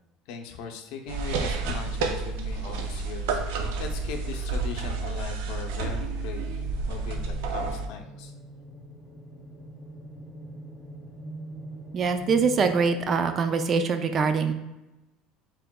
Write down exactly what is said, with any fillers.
Thanks for sticking with this franchise with me all these years. Let's keep this tradition alive for a very great movie that comes next. Yes, this is a great uh, conversation regarding